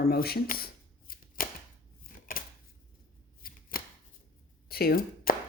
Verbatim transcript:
emotions. Two,